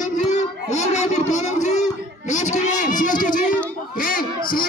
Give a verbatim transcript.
जी, राजकुमार, CSK जी,